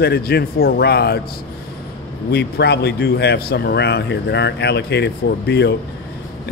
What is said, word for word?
Set of Gen four rods we probably do have some around here that aren't allocated for build.